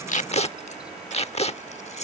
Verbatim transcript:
(no speech)